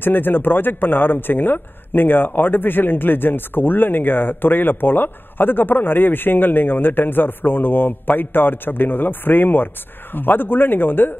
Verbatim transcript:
சின்ன சின்ன ப்ராஜெக்ட் பண்ண ஆரம்பிச்சிங்கன்னா நீங்கள் ஆர்டிஃபிஷியல் இன்டெலிஜென்ஸ்க்கு உள்ளே நீங்கள் துறையில் போகலாம். அதுக்கப்புறம் நிறைய விஷயங்கள் நீங்கள் வந்து டென்சார் ஃப்ளோனுவோம், பைடார்ச் அப்படின்னு ஃப்ரேம் ஒர்க்ஸ் அதுக்குள்ளே நீங்கள் வந்து